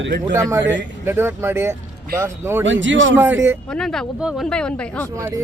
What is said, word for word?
ಊಟ ಮಾಡಿ blood donate ಮಾಡಿ ಬಾಸ್ ನೋಡಿ ಮಾಡಿ ಒನ್ ಬೈ ಒನ್ ಬೈ ಮಾಡಿ